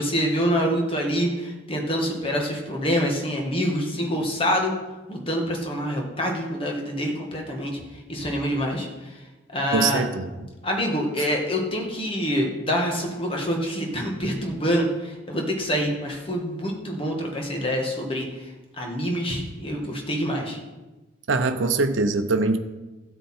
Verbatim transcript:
Você vê o Naruto ali tentando superar seus problemas, sem amigos, desengonçado, lutando para se tornar o Hokage, mudar a vida dele completamente. Isso anima demais. Ah, Com certeza. amigo, é, eu tenho que dar ração pro meu cachorro aqui, que ele tá me perturbando. Eu vou ter que sair, mas foi muito bom trocar essa ideia sobre animes. Eu gostei demais. Ah, com certeza. Eu também